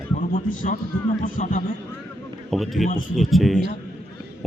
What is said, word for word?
পরবর্তী শট দুই নম্বর শট হবে। ওপর থেকে প্রস্তুত হচ্ছে